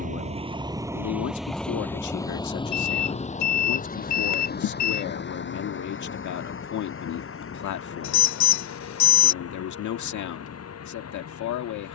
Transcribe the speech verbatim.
In which before had she heard such a sound? Once before, in a square where men raged about a point beneath a platform, there was no sound, except that far away